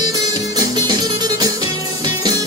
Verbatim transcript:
(no speech)